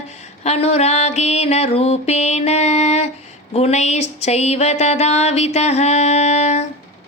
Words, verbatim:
अनुरागेन रूपेण गुणैश्चैव तदावितः